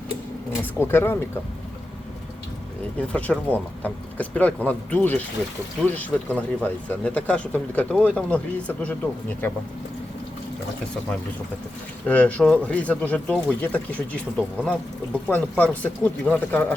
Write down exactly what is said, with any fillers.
склокераміка інфрачервона, там така спіралька, вона дуже швидко, дуже швидко нагрівається. Не така, що там люди кажуть, ой, там воно гріється дуже довго. Ні, треба. Треба Що гріється дуже довго, є такі, що дійсно довго. Вона буквально пару секунд і вона така аж